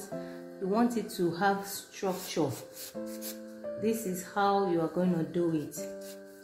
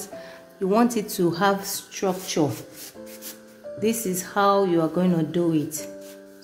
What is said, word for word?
you want it to have structure. This is how you are going to do it.